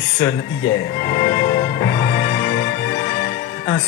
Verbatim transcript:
sonne hier. Un